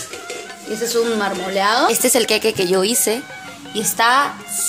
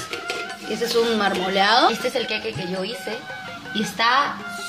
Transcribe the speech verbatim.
Este es un marmoleado. Este es el queque que yo hice. Y está